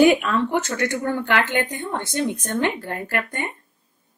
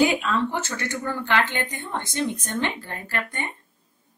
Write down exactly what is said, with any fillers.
आम को छोटे टुकड़ों में काट लेते हैं और इसे मिक्सर में ग्राइंड करते हैं।